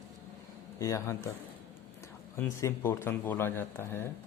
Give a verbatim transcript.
यहाँ तक अनसे इम्पोर्टेंट बोला जाता है।